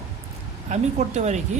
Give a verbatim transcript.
আমি করতে পারি কি